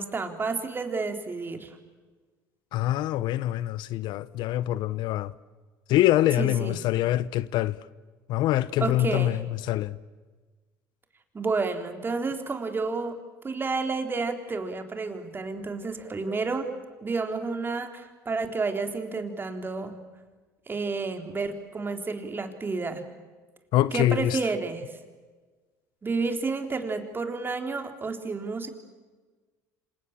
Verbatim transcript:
están fáciles de decidir. Ah, bueno, bueno, sí, ya, ya veo por dónde va. Sí, dale, Sí, dale, me sí. gustaría ver qué tal. Vamos a ver qué Ok. preguntas me, me salen. Bueno, entonces como yo fui la de la idea, te voy a preguntar entonces primero, digamos una para que vayas intentando eh, ver cómo es el- la actividad. Ok, ¿Qué listo. prefieres? ¿Vivir sin internet por un año o sin música